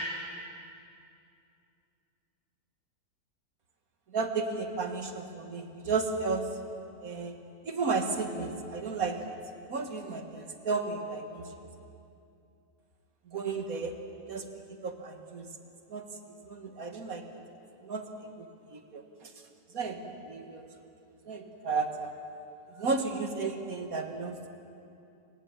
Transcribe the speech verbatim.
without taking a permission from me. We just felt, uh, even my siblings, I don't like it. If you want to use my parents, tell me I don't use it. Going there, just pick it up and use it. It's not, it's not, I don't like it. It's not a good behavior. It's not a good behavior. To, it's not a good character. If you want to use anything that belongs to you,